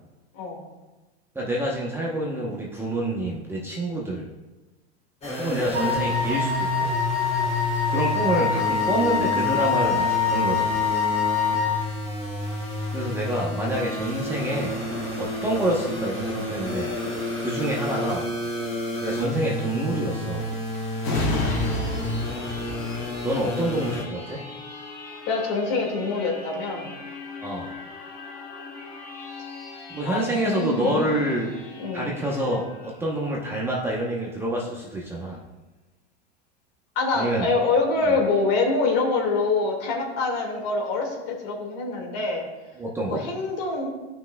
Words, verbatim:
어. 그러니까 내가 지금 살고 있는 우리 부모님, 내 친구들, 혹은 내가 전생에 개일 수도 있고 그런 꿈을 가끔 꿨는데 그 드라마를 보는 거지. 그래서 내가 만약에 전생에 어떤 거였을까 이렇게 생각했는데 그 중에 하나가 내가 전생에 동물이었어. 너는 어떤 동물일 것 같아? 내가 전생에 동물이었다면? 어. 뭐 현생에서도 너를 음. 가리켜서 어떤 동물 닮았다 이런 얘기를 들어봤을 수도 있잖아. 아, 나 아니면... 얼굴 뭐 외모 이런 걸로 닮았다는 걸 어렸을 때 들어보긴 했는데 어떤 거? 뭐 행동